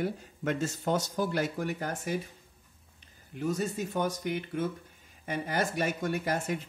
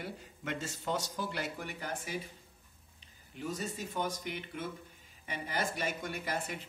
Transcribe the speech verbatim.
but this phosphoglycolic acid loses the phosphate group, and as glycolic acid